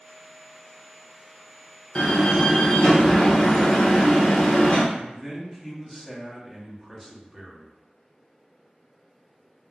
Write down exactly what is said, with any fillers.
Then came the sad and impressive burial.